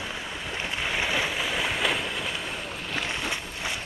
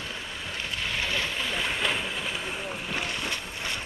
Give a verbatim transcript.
(no speech)